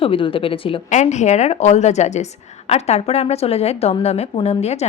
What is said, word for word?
ছবি তুলতে পেরেছিল। And hair R all the জাজেস। আর তারপরে আমরা চলে যাই দমদমে পুনম দিয়া